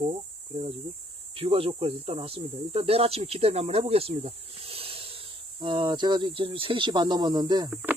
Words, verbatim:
좋고 그래가지고 뷰가 좋고 해서 일단 왔습니다. 일단 내일 아침에 기다려 한번 해보겠습니다. 아, 제가 지금 세 시 반 넘었는데